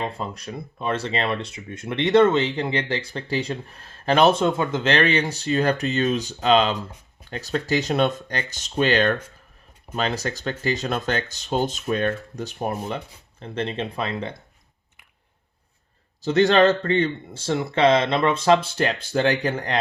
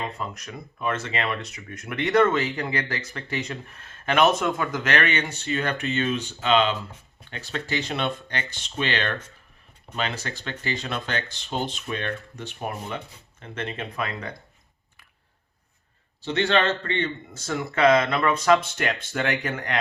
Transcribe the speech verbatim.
function or as a gamma distribution. But either way, you can get the expectation. And also for the variance, you have to use um, expectation of x square minus expectation of x whole square, this formula, and then you can find that. So these are a pretty some uh, number of sub steps that I can add.